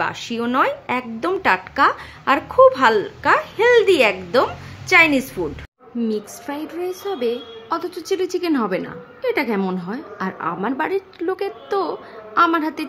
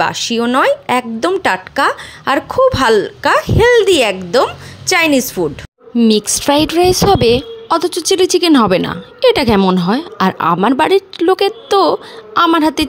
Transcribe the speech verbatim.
বাসিও নয়, একদম টাটকা আর খুব হালকা হেলদি একদম Chinese food. Mixed fried rice হবে অথচ চিলি চিকেন হবে না, এটা কেমন হয়? আর আমার বাড়ির লোকের তো আমার হাতে